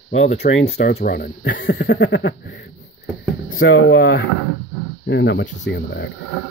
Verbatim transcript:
well, the train starts running. So, uh, eh, not much to see on the back.